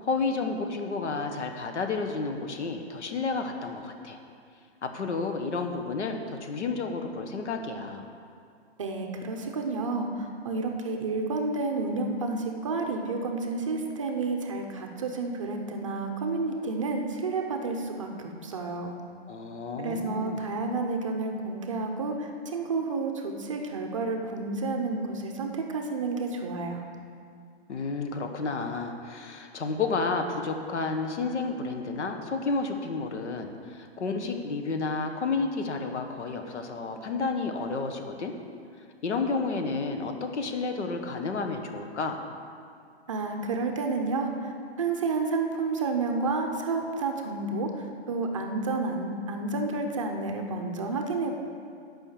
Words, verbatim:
허위 정보 신고가 잘 받아들여지는 곳이 더 신뢰가 갔던 것 같아. 앞으로 이런 부분을 더 중심적으로 볼 생각이야. 네, 그러시군요. 어, 이렇게 일관된 운영 방식과 리뷰 검증 시스템이 잘 갖춰진 브랜드나 커뮤니티는 신뢰받을 수밖에 없어요. 그래서 어, 다양한 의견을 공개하고 친구 후 조치 결과를 공지하는 곳을 선택하시는 게 좋아요. 음, 그렇구나. 정보가 부족한 신생 브랜드나 소규모 쇼핑몰은 공식 리뷰나 커뮤니티 자료가 거의 없어서 판단이 어려워지거든? 이런 경우에는 어떻게 신뢰도를 가늠하면 좋을까? 아, 그럴 때는요, 상세한 상품 설명과 사업자 정보, 또 안전 안, 안전 결제 안내를 먼저 확인해